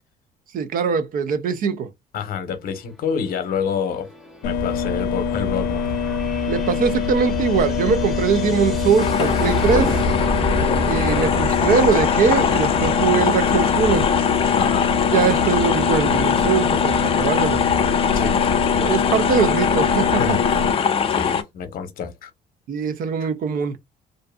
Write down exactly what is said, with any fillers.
Sí, claro, el de Play cinco. Ajá, el de Play cinco y ya luego me pasé el, Blo- el Bloodborne. Me pasó exactamente igual. Yo me compré el Demon Souls en el Play tres y me frustré, lo dejé y después jugué el Dark Souls uno. Ajá, Ya estoy muy bueno, estoy tratando de acabármelo. sí, Es parte del rito. sí, me consta. Y es algo muy común.